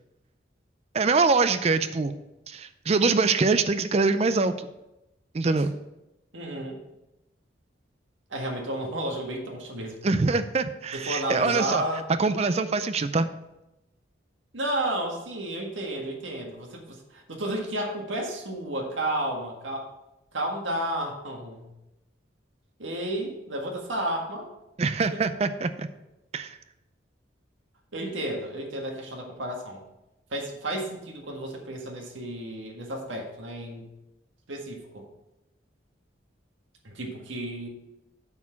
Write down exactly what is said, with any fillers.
É a mesma lógica, é tipo, jogador de basquete tem que ser cada vez mais alto. Entendeu? Uhum. É realmente uma lógica bem troncha mesmo. é, olha só, a comparação faz sentido, tá? Não, sim, eu entendo, eu entendo. Você, você... Não tô dizendo que a culpa é sua, calma, calma, calm down. Ei, levanta essa arma. Eu entendo, eu entendo a questão da comparação. Faz, faz sentido quando você pensa nesse, nesse aspecto, né, em específico. Tipo que